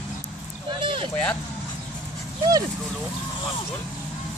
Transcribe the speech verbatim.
Kuat. Ya dulu. Mantul.